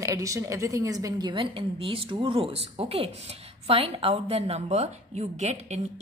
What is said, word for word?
addition, everything has been given in these two rows. Okay, find out the number you get in